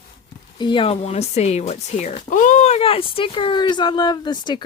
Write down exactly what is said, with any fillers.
y'all want to see what's here. Oh, I got stickers. I love the stickers.